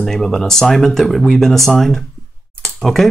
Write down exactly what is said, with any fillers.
the name of an assignment that we've been assigned. Okay.